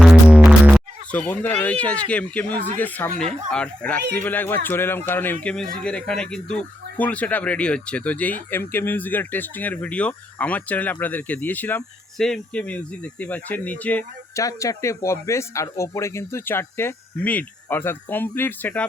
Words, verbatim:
So বন্ধুরা রয়েছে আজকে এমকে মিউজিকের সামনে, আর রাত্রিবেলা একবার চলে এলাম কারণ এমকে মিউজিকের এখানে কিন্তু ফুল সেট আপ রেডি হচ্ছে। তো যেই এমকে মিউজিকের টেস্টিংয়ের ভিডিও আমার চ্যানেলে আপনাদেরকে দিয়েছিলাম, সেই এমকে মিউজিক দেখতে পাচ্ছেন নিচে চার চারটে পপ বেস আর ওপরে কিন্তু চারটে মিড, অর্থাৎ কমপ্লিট সেট আপ